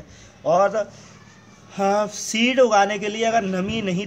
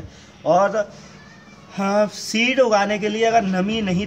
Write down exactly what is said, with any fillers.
और हाँ सीड उगाने के लिए अगर नमी नहीं